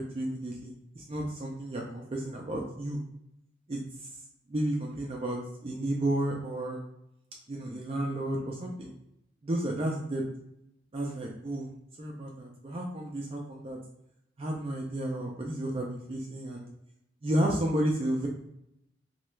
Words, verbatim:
to immediately. It's not something you're confessing about you. It's maybe complaining about a neighbor or you know a landlord or something. Those are that's debt. That's like, oh, sorry about that. But how come this? How come that? I have no idea. But this is what I've been facing, and you have somebody to